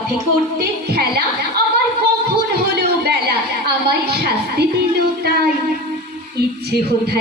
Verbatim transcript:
করতে খেলা আমার কখন হলো বেলা, আমায় শাস্তি দিল তাই ইচ্ছে হতে